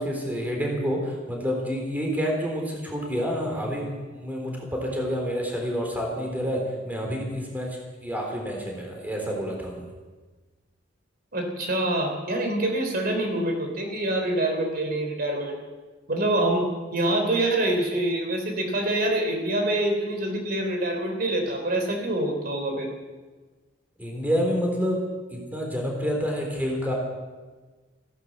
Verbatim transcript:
इस एडेन को मतलब जी ये गैप जो मुझसे छूट गया, अभी मैं मुझको पता चल गया मेरा शरीर और साथ नहीं दे रहा है, मैं अभी इस मैच ये आखिरी मैच है मेरा, ये ऐसा बोला था उन्होंने। अच्छा, यार इनके भी सडन ही मूवमेंट होते हैं कि यार रिटायरमेंट ले लें, रिटायरमेंट। मतलब हम यहाँ तो यार इसे- वैसे देखा जाए यार, इंडिया में इतनी जल्दी प्लेयर रिटायरमेंट नहीं लेता, पर ऐसा क्यों होता होगा फिर? इंडिया में मतलब इतना जनप्रियता है खेल का,